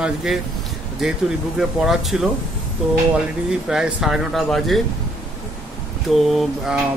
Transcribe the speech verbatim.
আজকে যেহেতু রিপুকে পড়াচ্ছিল তো অলরেডি প্রায় সাড়ে নটা বাজে, তো